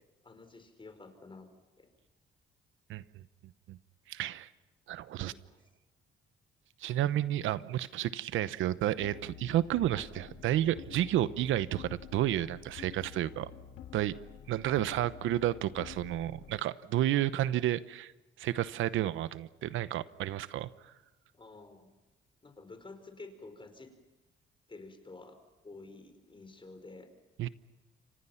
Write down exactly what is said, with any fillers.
あの知識良かったなって。うんうんうんうん。なるほど。ちなみに、あ、もしもし聞きたいんですけど、だ、えっと、医学部の人って大学、授業以外とかだとどういうなんか生活というか、大、な、例えばサークルだとか、その、なんかどういう感じで生活されてるのかなと思って何かありますか？ああ、なんか部活結構ガチってる人は多い印象で、え、